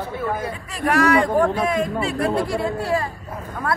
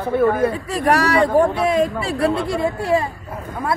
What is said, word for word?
इतनी गाय गोटे इतनी गंदगी रहती है हमारे